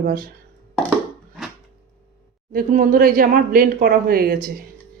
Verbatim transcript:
এবার দেখুন বন্ধুরা, এই যে আমার ব্লেন্ড করা হয়ে গেছে।